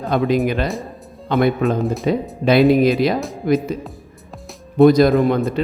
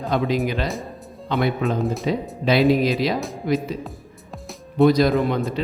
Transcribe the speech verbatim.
அப்படிங்கிற அமைப்பில் வந்துட்டு dining area with Pooja room வந்துட்டு